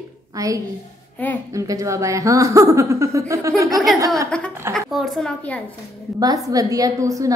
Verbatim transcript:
आएगी है। उनका जवाब आया हाँ। उनको कैसा पता। और सुनाओ क्या हाल चाल है? बस बढ़िया, तू सुना।